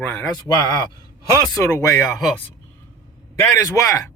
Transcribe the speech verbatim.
grind. That's why I hustle the way I hustle. That is why.